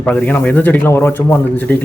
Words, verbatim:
பார்க்குறீங்க. நம்ம எந்த செடிக்கெலாம் உரம் வச்சோமோ அந்த செடிக்கு